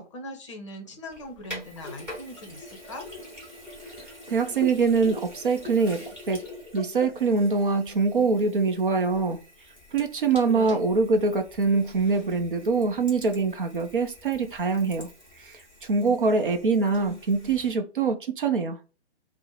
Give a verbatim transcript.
접근할 수 있는 친환경 브랜드나 아이템이 좀 있을까? 대학생에게는 업사이클링 에코백, 리사이클링 운동화, 중고 의류 등이 좋아요. 플리츠마마, 그래? 오르그드 같은 국내 브랜드도 합리적인 가격에 스타일이 다양해요. 중고 거래 앱이나 빈티지 숍도 추천해요.